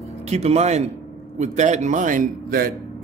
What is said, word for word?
Keep in mind, with that in mind, that